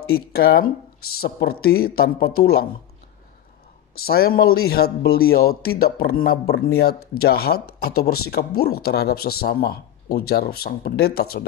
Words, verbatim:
ikan seperti tanpa tulang. Saya melihat beliau tidak pernah berniat jahat atau bersikap buruk terhadap sesama, ujar sang pendeta, saudara.